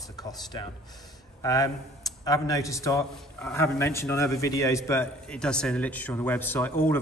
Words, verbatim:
the costs down. Um, I haven't noticed, I haven't mentioned on other videos, but it does say in the literature on the website, all of